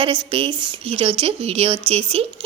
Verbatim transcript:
recipes ఈరోజు video వచ్చేసి